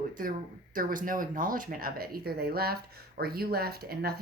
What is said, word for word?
There, there was no acknowledgement of it. Either they left or you left and nothing